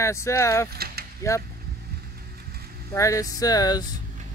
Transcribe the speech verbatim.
S F, yep, right it says.